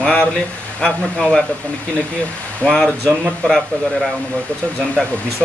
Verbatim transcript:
उहाँहरूले आफ्नो ठाउँबाट पनि किनकि उहाँहरू जनमत प्राप्त गरेर आउनुभएको छ, जनताको विश्वास